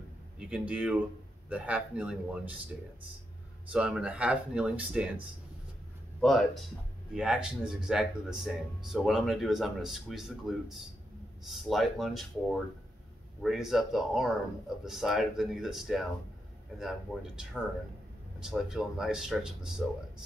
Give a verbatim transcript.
you can do the half kneeling lunge stance. So I'm in a half kneeling stance, but the action is exactly the same. So what I'm gonna do is I'm gonna squeeze the glutes, slight lunge forward, raise up the arm of the side of the knee that's down, and then I'm going to turn until I feel a nice stretch of the psoas.